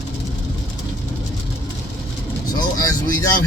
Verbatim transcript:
So as we now